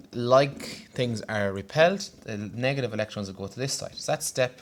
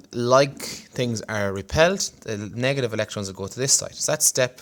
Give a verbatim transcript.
like things are repelled, the negative electrons will go to this side. So that's step